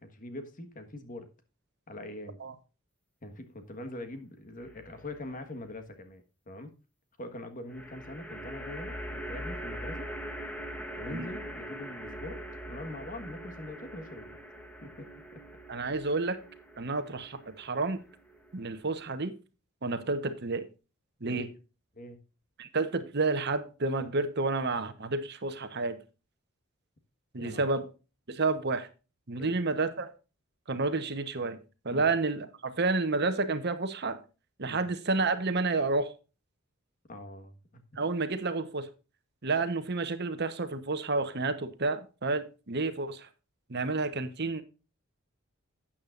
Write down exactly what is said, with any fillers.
كانش فيه بيبسي، كان فيه سبورت على ايام. اه. كان في كنت بنزل اجيب إزاز- اخويا كان معايا في المدرسه كمان، تمام. اخويا كان اكبر مني بكام سنه، كنت انا وهو نتقابل في المدرسه وننزل نجيب السبورت ونقعد مع بعض ناكل سندوتشات ونشرب البيت. انا عايز اقول لك ان انا اترح- اتحرمت من الفسحه دي وانا في ثالثه ابتدائي. ليه؟ ليه؟ ليه؟ من ثالثه ابتدائي لحد ما كبرت وانا ما ما حضرتش فسحه في حياتي. يا نهار لسبب لسبب واحد. مدير ايه؟ المدرسه كان راجل شديد شويه، فلقى ان ال- حرفيا المدرسه كان فيها فسحه لحد السنه قبل ما انا اروح. اه. اول ما جيت لغوا الفسحه، لقى انه في مشاكل بتحصل في الفسحه وخناقات وبتاع، فليه فسحه نعملها كانتين